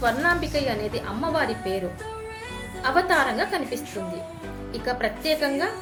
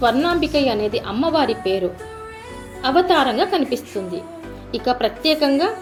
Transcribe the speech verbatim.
స్వర్ణాంబికయ్య అనేది అమ్మవారి పేరు అవతారంగా కనిపిస్తుంది. ఇక ప్రత్యేకంగా